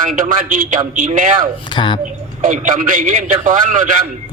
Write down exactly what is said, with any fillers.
นั่งสมาธิจำศีลแล้วครับให้สำเร็จเรียนจะก้อนว่าท่าน